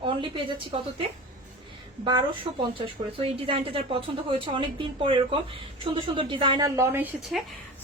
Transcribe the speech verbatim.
Only পেয়ে যাচ্ছি কততে, বারোশো পঞ্চাশ করে। তো এই ডিজাইনটা যার পছন্দ হয়েছে, অনেকদিন পর এরকম সুন্দর সুন্দর ডিজাইনার লন এসেছে।